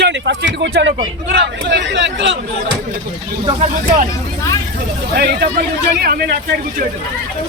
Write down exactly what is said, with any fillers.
first ఇటు కూర్చోండి ఒకటి కూర్చోవాలి ఇటు కూర్చొని ఆమె అటు సైడ్ కూర్చోండి